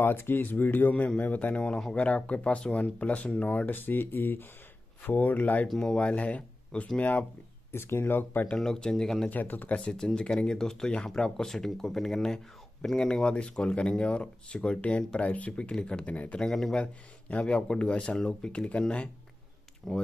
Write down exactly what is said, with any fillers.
आज की इस वीडियो में मैं बताने वाला हूँ, अगर आपके पास वन प्लस नॉर्ड सी ई फोर लाइट मोबाइल है, उसमें आप screen lock pattern lock change करना चाहते हो तो कैसे चेंज करेंगे। दोस्तों यहाँ पर आपको सेटिंग को ओपन करना है। ओपन करने के बाद स्क्रॉल करेंगे और सिक्योरिटी एंड प्राइवेसी पे क्लिक कर देना है। इतना करने के बाद यहाँ पे आपको डिवाइस अनलॉक पे क्लिक करना है और